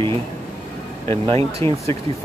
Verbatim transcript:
In nineteen sixty-four,